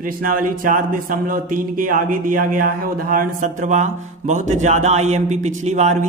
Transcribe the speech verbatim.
प्रश्नावली चार दशमलव तीन के आगे दिया गया है उदाहरण सत्रहवां, बहुत ज्यादा आईएमपी पिछली बार भी